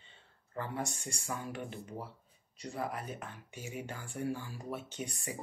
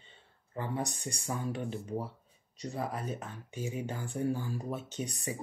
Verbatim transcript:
Ramasse ces cendres de bois. Tu vas aller enterrer dans un endroit qui est sec.